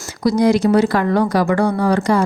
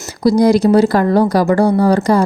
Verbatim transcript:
കുഞ്ഞായിരിക്കുമ്പോൾ ഒരു കള്ളവും കപടവും ഒന്നും അവർക്ക്